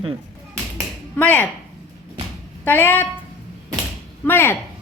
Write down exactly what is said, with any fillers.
मळ्यात, तळ्यात, मळ्यात.